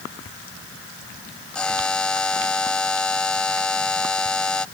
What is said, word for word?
(no speech)